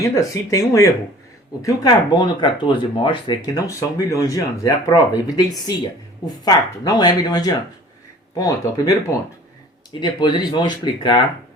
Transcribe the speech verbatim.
Ainda assim tem um erro. O que o carbono quatorze mostra é que não são milhões de anos. É a prova, evidencia o fato. Não é milhões de anos. Ponto, é o primeiro ponto. E depois eles vão explicar